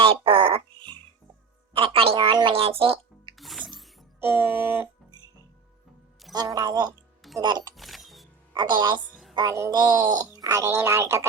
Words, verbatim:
இப்போ recording on பண்ணியாச்சு. எங்கடாது இதா இருக்கு. ஓகே கைஸ், இப்போ வந்து ஆல்ரெடி நாலு டோக்கன்